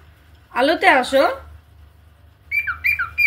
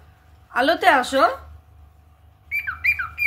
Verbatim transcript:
আলোতে আসো।